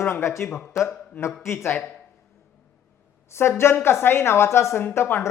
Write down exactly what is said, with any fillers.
रंगाची भक्त नक्कीच आहेत. सज्जन कसाई नावाचा संत पांडुरंग